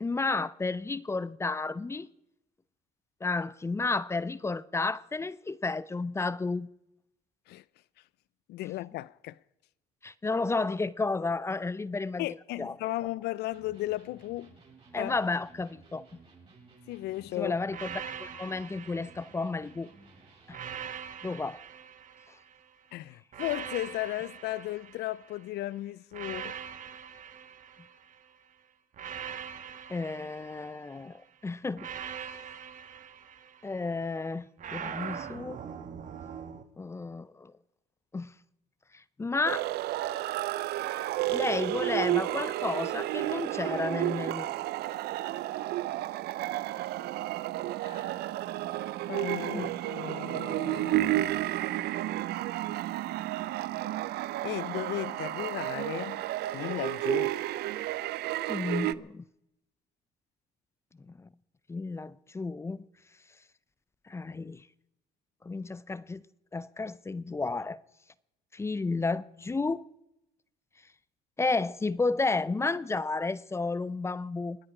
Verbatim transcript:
ma per ricordarmi, anzi, ma per ricordarsene si fece un tattoo. Della cacca. Non lo so di che cosa, eh, libera Eh, eh, immaginazione. stavamo parlando della pupù. Eh Eh. vabbè, ho capito. Si fece Si un voleva ricordare quel momento in cui le scappò a Malibu. Lo fa. Forse sarà stato il troppo tiramisù. Eh... eh... tiramisù. Ma lei voleva qualcosa che non c'era nel menù. E dovette arrivare di laggiù. Mm. Fin laggiù? Dai, comincia a, scarge- a scarseggiare. Fin laggiù e si poté mangiare solo un bambù.